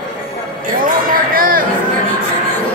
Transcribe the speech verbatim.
Hello, Marcus.